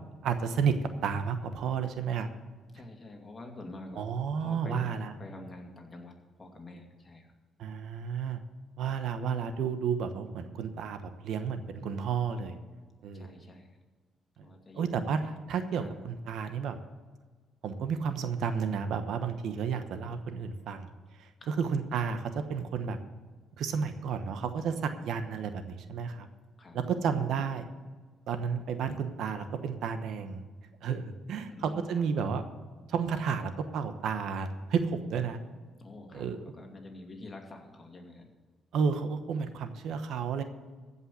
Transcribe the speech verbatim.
อาจจะสนิทกับตามากกว่าพ่อเลยใช่ไหมครับ? ใช่ ๆ เพราะว่าส่วนมากแบอ๋อ บพ่อไป ว่าแล้ว ไปทำงานต่างจังหวัด พ่อกับแม่ ใช่ครับ อา ว่าแล้ว ๆ ดู ดูแบบว่าเหมือนคุณตาแบบเลี้ยงเหมือนเป็นคุณพ่อเลย เออ ใช่ ๆ เขาก็จะออุย ยู่ แต่บ้าน ถ้าเกี่ยวกับคุณตานี่แบบ ผมก็มีความทรงจำหนึ่งนะ แบบว่าบางทีก็อยากจะเล่าให้คนอื่นฟัง ก็คือคุณตาเขาจะเป็นคนแบบ คือสมัยก่อนเนาะ เขาก็จะสักยันต์ อะไรแบบนี้ ใช่ไหมครับ ครับ แล้วก็จำได้ ตอนนั้นไปบ้านคุณตา แล้วก็เป็นตาแดง เออ เขาก็จะมีแบบว่าท่องคาถา แล้วก็เป่าตาให้ผมด้วยนะ อ๋อ คเอรับ อ เขาก็น่าจะมีวิธีรักษาของเขาใช่ไหมครับ? เออ เขาก็คงเป็นความเชื่อเขา อะไร